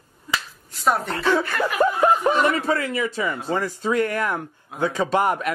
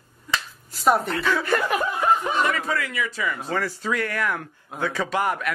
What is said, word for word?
Starting. Let me put it in your terms. When it's three A M, the kebab